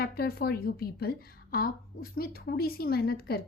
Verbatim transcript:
chapter for you people, आप उसमें थोड़ी सी मेहनत कर